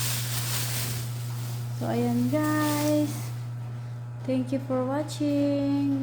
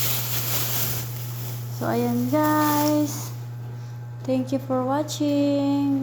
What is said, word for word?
So, ayan guys. Thank you for watching.